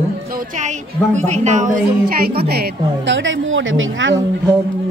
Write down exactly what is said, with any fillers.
đồ chay. Quý vị nào dùng chay có thể tới đây mua để mình ăn.